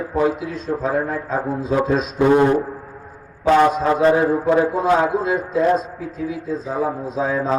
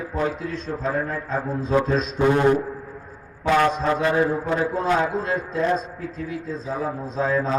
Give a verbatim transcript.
পঁয়ত্রিশশো ফারেনহাইট আগুন যথেষ্ট। পাঁচ হাজারের উপরে কোন আগুনের তেজ পৃথিবীতে জ্বালানো যায় না।